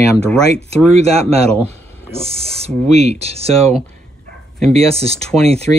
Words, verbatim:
Jammed right through that metal. Yep. Sweet. So M B S is twenty-three.